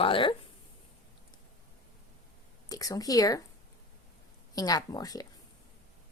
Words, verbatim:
water, take some here, and add more here.